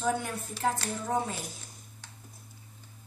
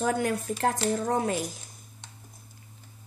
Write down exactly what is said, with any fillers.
torna inflicata ai Romei.